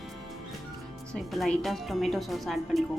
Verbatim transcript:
So இப்போ லைட்டாக tomato sauce add பண்ணிக்கோங்க.